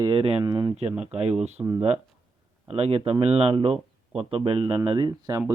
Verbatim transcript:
area నుంచి అన్న కాయ వస్తుందా, అలాగే తమిళనాడులో కొత్త బెల్ట్ అన్నది శాంపుల్